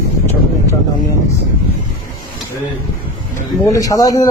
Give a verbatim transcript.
বলে সাদা